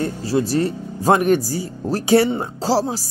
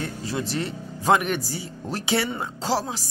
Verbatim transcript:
Jeudi, vendredi, week-end commence.